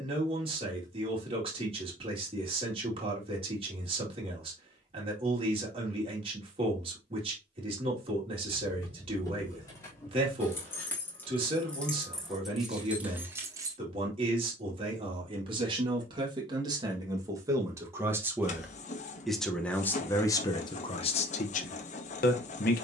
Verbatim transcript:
No one save the Orthodox teachers place the essential part of their teaching in something else, and that all these are only ancient forms which it is not thought necessary to do away with. Therefore, to assert of oneself or of any body of men that one is or they are in possession of perfect understanding and fulfillment of Christ's word is to renounce the very spirit of Christ's teaching.